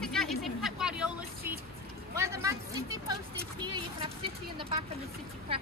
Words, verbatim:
figure is in Pep Guardiola's seat. Where the Man City post is here, you can have City in the back and the City crest.